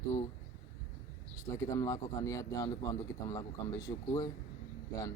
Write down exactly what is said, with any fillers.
Itu setelah kita melakukan niat, jangan lupa untuk kita melakukan bersyukur dan